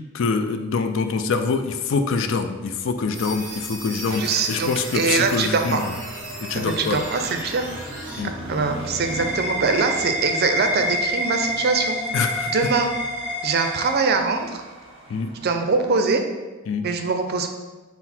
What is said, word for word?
que dans, dans ton cerveau, il faut que je dorme, il faut que je dorme, il faut que je dorme. Et je pense que et là, tu dors pas. Et tu dors, tu dors pas, c'est le pire. Alors, c'est exactement. Ben là, c'est exact. Là, tu as décrit ma situation. Demain, j'ai un travail à rendre, mmh. je dois me reposer, mmh. mais je me repose